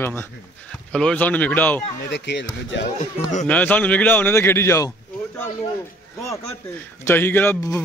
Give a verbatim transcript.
चलो सानू भी खिडाओ नहीं तो खेल में जाओ नहीं सानू भी खिडाओ नहीं तो खेड़ी जाओ चाहिए